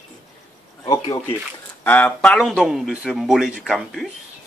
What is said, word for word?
Ok, ok. Euh, parlons donc de ce Mbolé du campus.